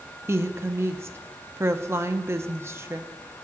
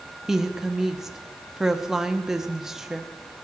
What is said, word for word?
He had come east for a flying business trip.